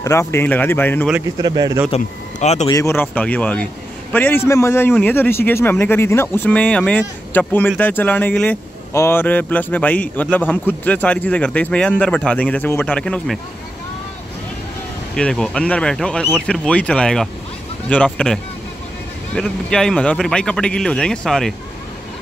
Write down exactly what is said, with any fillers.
Raft यहीं लगा दी भाई ने, बोला किस तरह बैठ जाओ तुम। आ तो एक और राफ्ट आ गई वो आ गई। पर यार इसमें मज़ा यूँ नहीं है जो ऋषिकेश में हमने करी थी ना, उसमें हमें चप्पू मिलता है चलाने के लिए और प्लस में भाई मतलब हम खुद से सारी चीज़ें करते हैं। इसमें ये अंदर बैठा देंगे जैसे वो बैठा रखे ना उसमें, ये देखो अंदर बैठो और सिर्फ वही चलाएगा जो राफ्टर है, फिर क्या ही मज़ा। फिर भाई कपड़े गीले हो जाएंगे सारे।